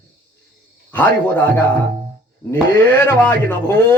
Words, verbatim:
ಹಾರಿ ಹೋದಾಗ ನೇರವಾಗಿ ನಭೋ